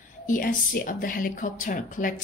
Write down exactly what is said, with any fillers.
E S C of the helicopter collects